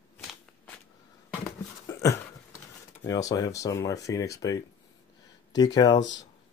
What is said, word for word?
We also have some of our Phoenix bait decals.